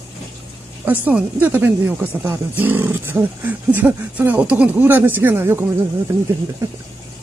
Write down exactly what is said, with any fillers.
明日は、じゃあ食べんでいいお母さん食べる。ずーっと。じゃあ、それは男の子裏飯げな横目で見てるんで。